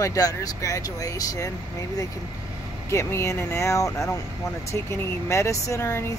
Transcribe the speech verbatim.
My daughter's graduation. Maybe they can get me in and out. I don't want to take any medicine or anything.